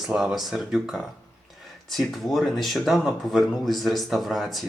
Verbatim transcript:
Слава Сердюка. Ці твори нещодавно повернулись з реставрації